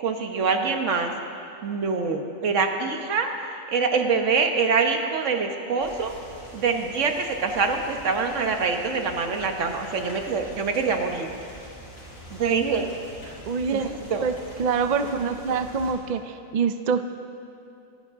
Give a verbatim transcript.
consiguió a alguien más. No, era hija, era, el bebé era hijo del esposo del día que se casaron, que estaban agarraditos de la mano en la cama. O sea, yo me, yo me quería morir. Yo dije, uy, esto. Pues claro, porque uno está como que, ¿y esto